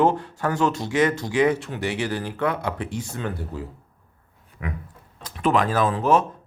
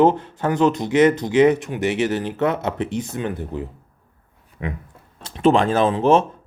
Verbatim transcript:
산소 두 개, 두 개, 총 네 개 되니까 앞에 이 쓰면 되고요. 음. 또 많이 나오는 거